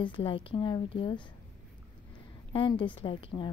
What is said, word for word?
is liking our videos and disliking our